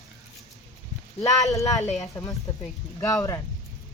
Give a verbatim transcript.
लाल लाल आहे असं मस्तपैकी गावरान.